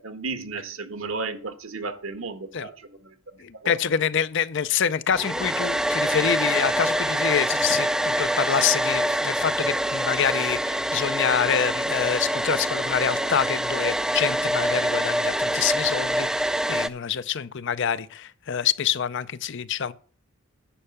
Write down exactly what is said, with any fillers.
è un business come lo è in qualsiasi parte del mondo. Sì. Calcio, penso che nel, nel, nel, nel caso in cui tu ti riferivi al caso in cui ti riferivi, si parlasse di, del fatto che magari bisogna eh, scontrarsi con una realtà dove gente magari guadagna tantissimi soldi, eh, in una situazione in cui magari eh, spesso vanno anche inseriti, diciamo,